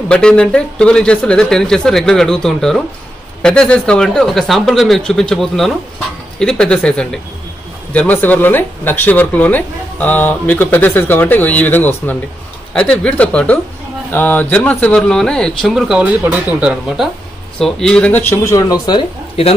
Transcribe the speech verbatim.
But ఏంటంటే twelve inches లేదా ten inches రెగ్యులర్గా అడుగుతూ ఉంటారు. పెద్ద సైజ్ కావాలంటే ఒక శాంపుల్ గా మీకు చూపించబోతున్నాను. ఇది పెద్ద సైజ్ అండి, జర్మన్ సిల్వర్ లోనే నక్షి వర్క్ లోనే మీకు పెద్ద సైజ్ కావాలంటే ఈ విధంగా వస్తుందండి. అయితే వీటితో పాటు జర్మన్ సిల్వర్ లోనే చెంబులు కావాలని అడుగుతూ ఉంటారు అనమాట. సో ఈ విధంగా చెంబు చూడండి ఒకసారి. ఇదంతా